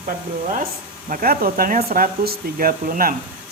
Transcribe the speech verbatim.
empat belas, maka totalnya seratus tiga puluh enam.